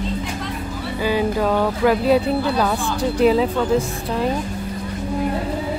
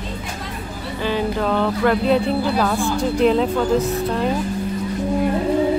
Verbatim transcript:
and uh, probably I think the last D L F for this time.